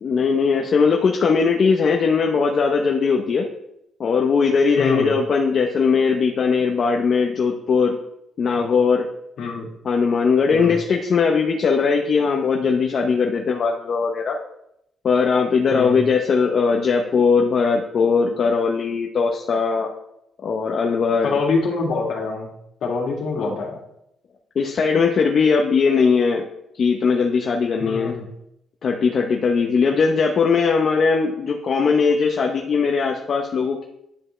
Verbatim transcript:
नहीं, नहीं ऐसे मतलब कुछ कम्युनिटीज़ हैं जिनमें बहुत ज़्यादा जल्दी होती है और वो इधर ही रहेंगे जब हुँ। अपन जैसलमेर, बीकानेर, बाड़मेर, जोधपुर, नागौर, हुँ। हनुमानगढ़ इन हुँ। डिस्ट्रिक्ट्स में अभी भी चल रहा है कि हाँ, बहुत जल्दी शादी कर देते हैं बाल विवाह वगैरह। पर आप इधर आओगे हुँ। जैसल अ, जयपुर, भरतपुर, करौली, दौसा और अलवर करौली तो मैं बहुत आया हूँ, करौली तो मैं बहुत हाँ, आया हूँ। इस साइड में फिर भी अब ये नहीं है कि इतना जल्दी शादी करनी है। हुँ। थर्टी थर्टी तक ईज़िली अब जैसे जयपुर में हमारे यहाँ जो कॉमन एज है शादी की मेरे आस-पास लोगों की